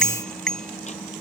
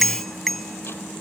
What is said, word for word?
(no speech)